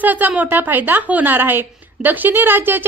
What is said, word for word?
पावसाचा मोठा फायदा होणार आहे। दक्षिणी राज्याच्या